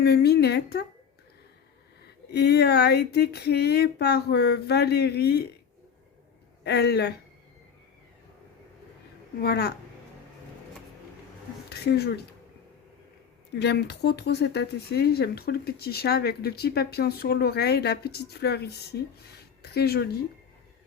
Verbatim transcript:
Minette et a été créé par euh, Valérie L. Voilà. Très joli. J'aime trop trop cet A T C. J'aime trop le petit chat avec le petit papillon sur l'oreille, la petite fleur ici. Très joli.